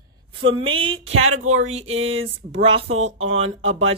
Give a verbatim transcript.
For me, category is brothel on a budget.